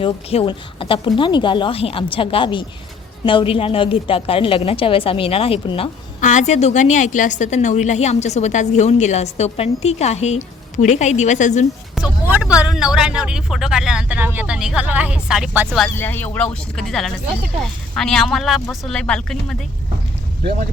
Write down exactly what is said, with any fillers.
योग घेऊन आता पुन्हा निघालो आहे आमच्या गावी, नवरीला न घेता, कारण लग्नाच्या वेळेस आम्ही येणार आहे पुन्हा. आज या दोघांनी ऐकलं असतं तर नवरीलाही आमच्यासोबत आज घेऊन गेलं असतं, पण ठीक आहे, पुढे काही दिवस अजून. सो पोट भरून नवरा आणि नवरीने फोटो काढल्यानंतर आम्ही आता निघालो आहे. साडेपाच वाजले आहे, एवढा उशीर कधी झाला नसेल. आणि आम्हाला बसवलं आहे बाल्कनीमध्ये.